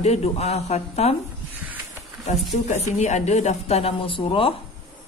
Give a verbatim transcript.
Ada doa khatam. Lepas tu kat sini ada daftar nama surah.